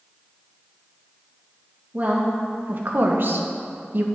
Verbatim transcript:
Well, of course, you